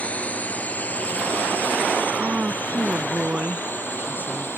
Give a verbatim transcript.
Oh, poor boy.